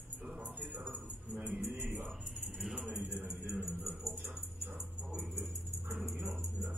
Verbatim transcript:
그 방식에 따라 분명히 일일이가 윤석열 이재명 이재명을 꼭 하고 있고요. 큰 의미는 없습니다.